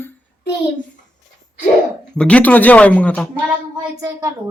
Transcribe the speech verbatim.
तीन घे तुला जेवाय मग आता मला व्हायचंय का